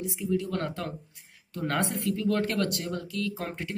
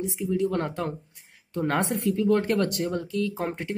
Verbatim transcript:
इसकी वीडियो बनाता हूँ, तो ना सिर्फ यूपी बोर्ड के बच्चे बल्कि कॉम्पिटिटिव